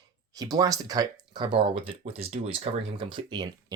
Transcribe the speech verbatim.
He blasted Ky- Kybara with, the, with his dualies, covering him completely in